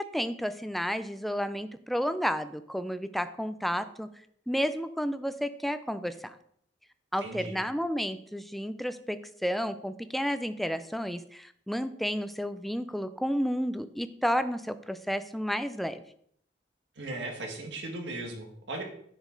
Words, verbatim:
Atento a sinais de isolamento prolongado, como evitar contato, mesmo quando você quer conversar. Alternar Entendi. momentos de introspecção com pequenas interações mantém o seu vínculo com o mundo e torna o seu processo mais leve. É, faz sentido mesmo. Olha,